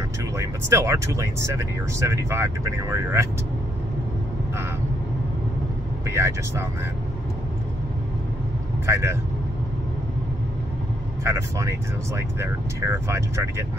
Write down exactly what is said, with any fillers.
two lane, but still our two lane seventy or seventy-five depending on where you're at. Um, but yeah, I just found that kind of kind of funny because it was like they're terrified to try to get